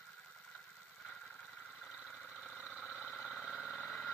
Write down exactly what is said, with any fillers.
(no speech)